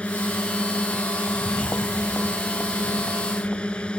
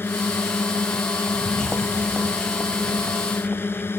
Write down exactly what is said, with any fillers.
(no speech)